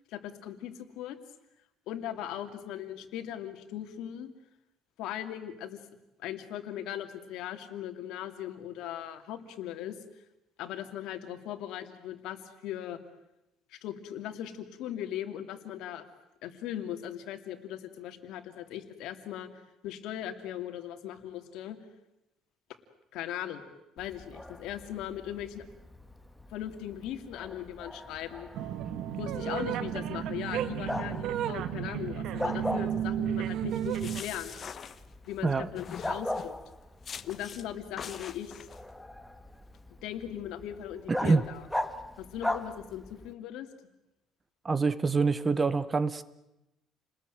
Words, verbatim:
Ich glaube, das kommt viel zu kurz. Und aber auch, dass man in den späteren Stufen vor allen Dingen, also es ist eigentlich vollkommen egal, ob es jetzt Realschule, Gymnasium oder Hauptschule ist, aber dass man halt darauf vorbereitet wird, was für Struktur, was für Strukturen wir leben und was man da erfüllen muss. Also ich weiß nicht, ob du das jetzt zum Beispiel hattest, als ich das erste Mal eine Steuererklärung oder sowas machen musste. Keine Ahnung, weiß ich nicht. Das erste Mal mit irgendwelchen vernünftigen Briefen an irgendjemanden schreiben, wusste ich auch nicht, wie ich das mache. Ja, lieber Herr, keine Ahnung was. Aber das sind halt so Sachen, die man halt nicht wirklich lernt, wie man sich ja. da vernünftig ausdrückt. Und das sind, glaube ich, Sachen, die ich denke, die man auf jeden Fall integrieren darf. Hast du noch irgendwas, was du hinzufügen würdest? Also ich persönlich würde auch noch ganz